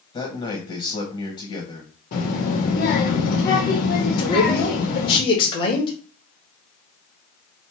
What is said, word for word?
That night they slept near together. "Dad, Kathy was his Gabriel?" she exclaimed.